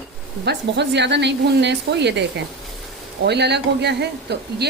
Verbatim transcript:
बस बहुत ज़्यादा नहीं भूनने इसको। ये देखें ऑयल अलग हो गया है। तो ये